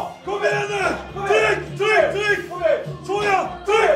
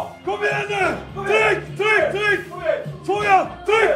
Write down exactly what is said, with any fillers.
Kom igjen, Trykk, trykk, trykk! Så igjen, trykk!